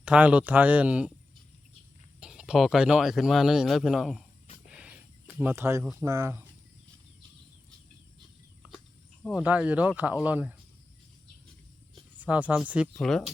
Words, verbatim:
ทางรถไทยพอไกลน้อยขึ้นมานั่นเองแล้วพี่น้องมาไทยพุทธนาโอ้ได้อยู่ดอกเขาเราเนี่ยสามสามสิบหมดแล้ว